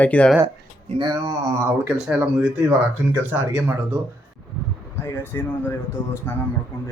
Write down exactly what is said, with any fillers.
ಹಾಕಿದ್ದಾಳೆ. ಇನ್ನೇನು ಅವಳ ಕೆಲಸ ಎಲ್ಲ ಮುಗೀತು. ಇವಾಗ ಅಕ್ಕನ ಕೆಲಸ ಅಡುಗೆ ಮಾಡೋದು. ಹಾಗೆ ಏನು ಅಂದರೆ ಇವತ್ತು ಸ್ನಾನ ಮಾಡ್ಕೊಂಡು